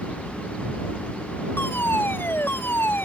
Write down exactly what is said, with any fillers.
(no speech)